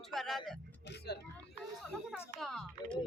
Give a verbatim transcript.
வராது.